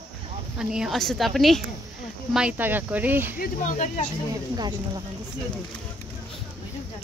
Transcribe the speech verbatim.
अनि असुता पनि माइत गएको रे गाडीमा लगाउँदैछ